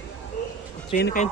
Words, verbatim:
train कहीं